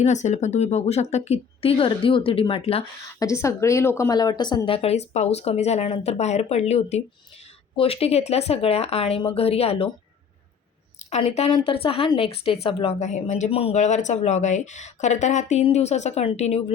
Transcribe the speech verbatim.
नसेल, पण तुम्ही बघू शकता किती गर्दी होती डीमार्टला. म्हणजे सगळी लोक मला वाटतं संध्याकाळीच पाऊस कमी झाल्यानंतर बाहेर पडली होती. गोष्टी घेतल्या सगळ्या आणि मग घरी आलो. आणि त्यानंतरचा हा नेक्स्ट डेचा व्लॉग आहे, म्हणजे मंगळवारचा व्लॉग आहे. खरं तर हा तीन दिवसाचा कंटिन्यू